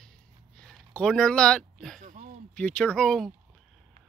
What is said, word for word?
Corner lot. Future home. Future home.